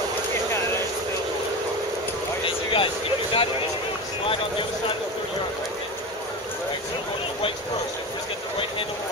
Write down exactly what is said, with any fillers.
Hey, you guys, you got it. Slide on the other side of the weights first. Just get the right hand on the